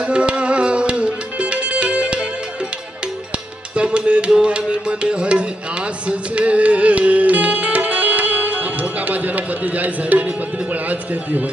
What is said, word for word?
તમને જોવાની મને હજી આસ છે. આ ફોટામાં જેનો પતિ જાય સાહેબ એની પત્ની પણ આજ કહેતી હોય